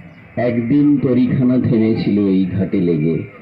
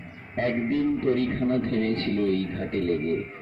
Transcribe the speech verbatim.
একদিন তরিখানা থেমেছিল এই ঘাটে লেগে।